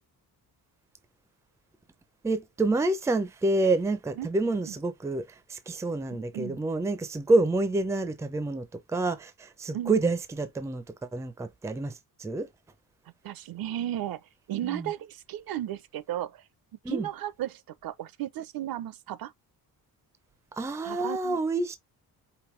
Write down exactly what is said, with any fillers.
えっと、舞さんってなんか食べ物すごく好きそうなんだうん、けれども、何かすっごい思い出のある食べ物とか、すっうん。ごい大好きだったものとかなんかってあります？私ね、いまだうん。に好きなんですけど、うん。沖の葉寿司とか押し寿司のあのサバ、あサバの、あ、美味しい。